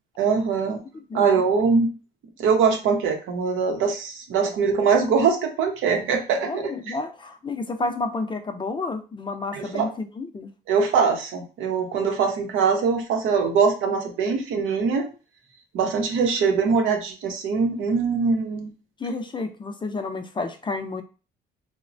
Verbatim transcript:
Aham. Ah, eu, eu gosto de panqueca. Uma da- das, das comidas que eu mais gosto é panqueca. Sério? Já? Amiga, você faz uma panqueca boa? Uma Eu massa bem faço. fininha? Eu faço. Eu, quando eu faço em casa, eu faço, eu gosto da massa bem fininha, bastante recheio, bem molhadinho assim. Hum. Que recheio que você geralmente faz de carne moída?